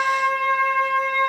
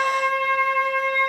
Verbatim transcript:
(no speech)